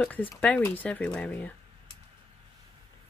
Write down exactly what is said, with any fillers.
Look, there's berries everywhere here.